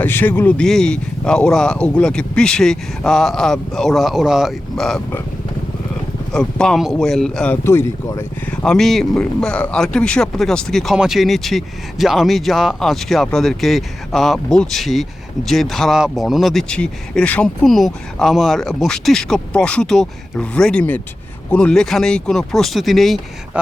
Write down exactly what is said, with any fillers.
সেগুলো দিয়েই ওরা ওগুলাকে পিষে ওরা ওরা পাম অয়েল তৈরি করে। আমি আরেকটা বিষয় আপনাদের কাছ থেকে ক্ষমা চেয়ে নিচ্ছি যে আমি যা আজকে আপনাদেরকে বলছি, যে ধারা বর্ণনা দিচ্ছি, এটা সম্পূর্ণ আমার মস্তিষ্ক প্রসূত রেডিমেড, কোনো লেখা নেই, কোনো প্রস্তুতি নেই।